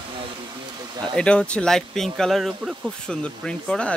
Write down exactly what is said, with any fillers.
এটা হচ্ছে light pink কালারের উপরে খুব সুন্দর প্রিন্ট করা।